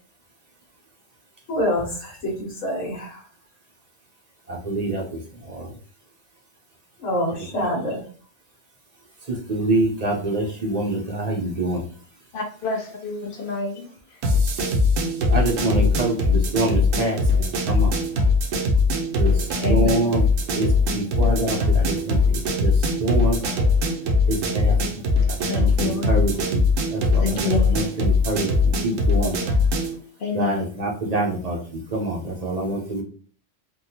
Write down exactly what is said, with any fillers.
Who else did you say? I believe that was all. Oh, Shonda. Sister Lee, God bless you, woman of God. How you doing? God bless everyone tonight. I just want to encourage you, the storm is passing. Come on. The storm is, before I got out there, I just want to, the storm is passing. I want to encourage you. That's all. I want to encourage you. Keep going. God has not forgotten about you. Come on. That's all I want to do.